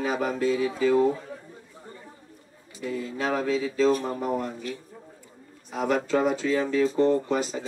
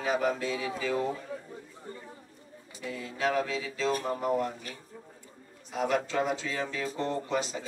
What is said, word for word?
nabambeereddewo nababeereddewo maama wange abantu abatuyambyeko okwasaganya